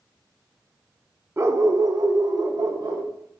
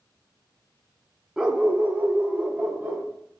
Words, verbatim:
(no speech)